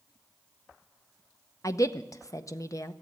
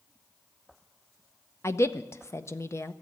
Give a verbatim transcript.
I didn't, said Jimmie Dale.